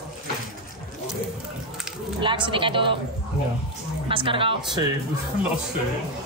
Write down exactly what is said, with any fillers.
Black sedikit tuh. Ya. Masker kau. Shade, no shade.